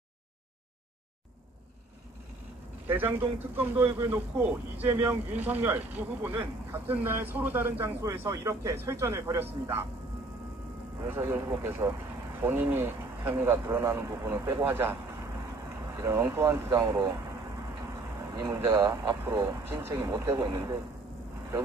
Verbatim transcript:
대장동 특검 도입을 놓고 이재명, 윤석열 두 후보는 같은 날 서로 다른 장소에서 이렇게 설전을 벌였습니다. 윤석열 후보께서 본인이 혐의가 드러나는 부분을 빼고 하자, 이런 엉뚱한 주장으로 이 문제가 앞으로 진척이 못 되고 있는데